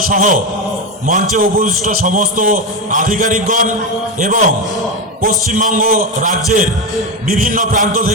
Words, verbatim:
সহ মঞ্চে উপবিষ্ট সমস্ত আধিকারিকগণ এবং পশ্চিমবঙ্গ রাজ্যের বিভিন্ন প্রান্ত থেকে